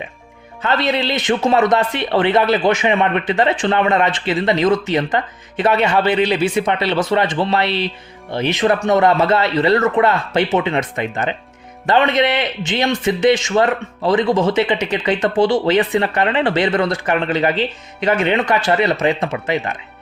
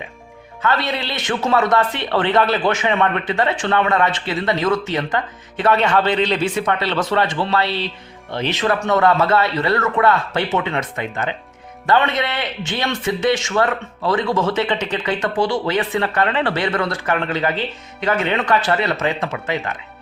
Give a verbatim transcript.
ಹಾವೇರಿಯಲ್ಲಿ ಶಿವಕುಮಾರ್ ಉದಾಸಿ ಅವರು ಈಗಾಗಲೇ ಘೋಷಣೆ ಮಾಡಿಬಿಟ್ಟಿದ್ದಾರೆ ಚುನಾವಣಾ ರಾಜಕೀಯದಿಂದ ನಿವೃತ್ತಿ ಅಂತ. ಹೀಗಾಗಿ ಹಾವೇರಿಯಲ್ಲಿ ಬಿ ಸಿ ಪಾಟೀಲ್, ಬಸವರಾಜ ಬೊಮ್ಮಾಯಿ, ಈಶ್ವರಪ್ಪನವರ ಮಗ ಇವರೆಲ್ಲರೂ ಕೂಡ ಪೈಪೋಟಿ ನಡೆಸ್ತಾ ಇದ್ದಾರೆ. ದಾವಣಗೆರೆ ಜಿ ಎಂ ಸಿದ್ದೇಶ್ವರ್ ಅವರಿಗೂ ಬಹುತೇಕ ಟಿಕೆಟ್ ಕೈತಪ್ಪೋದು, ವಯಸ್ಸಿನ ಕಾರಣ, ಇನ್ನು ಬೇರೆ ಬೇರೆ ಒಂದಷ್ಟು ಕಾರಣಗಳಿಗಾಗಿ. ಹೀಗಾಗಿ ರೇಣುಕಾಚಾರ್ಯ ಎಲ್ಲ ಪ್ರಯತ್ನ ಪಡ್ತಾ ಇದ್ದಾರೆ.